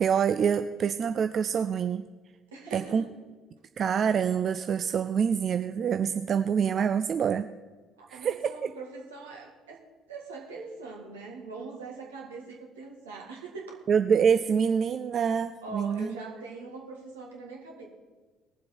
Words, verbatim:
Eu, eu penso numa coisa que eu sou ruim. É com. Caramba, eu sou, eu sou ruinzinha, viu? Eu me sinto tão burrinha, mas vamos embora. A profissão, profissão é, é, é só pensando, né? Vamos usar essa cabeça aí para pensar. Meu Deus, esse menina, Ó, eu já menina. tenho uma profissão aqui na minha cabeça.